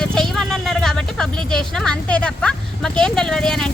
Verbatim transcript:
చేయమని అన్నారు కాబట్టి పబ్లిష్ చేసినాం అంతే తప్ప మాకేం తెలియదు అని